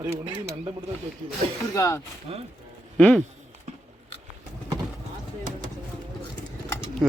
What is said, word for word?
ம்